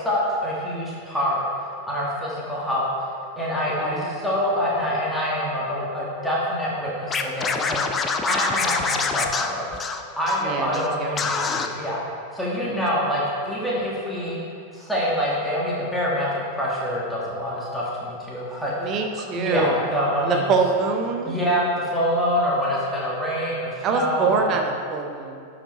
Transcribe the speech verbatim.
such a huge part on our physical health. And I, I so, and I, and I am a, a definite witness to this. I know yeah, yeah. So you know, like, even if we say, like, I mean, the barometric pressure does a lot of stuff to me too. But me too. Yeah, the, the full moon? Yeah, the full moon, or when it's gonna rain. Or I was born on a